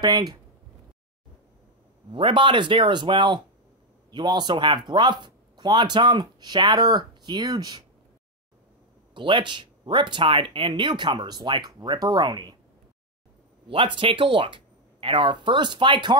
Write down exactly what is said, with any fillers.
Pig. Ribot is there as well. You also have Gruff, Quantum, Shatter, Huge, Glitch, Riptide, and newcomers like Ripperoni. Let's take a look at our first fight card.